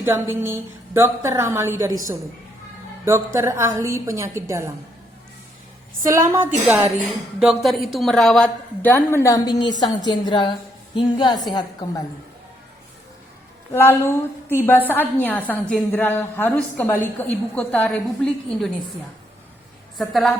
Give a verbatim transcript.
Didampingi Dokter Rahmali dari Solo, dokter ahli penyakit dalam. Selama tiga hari, dokter itu merawat dan mendampingi sang jenderal hingga sehat kembali. Lalu tiba saatnya sang jenderal harus kembali ke ibu kota Republik Indonesia. Setelah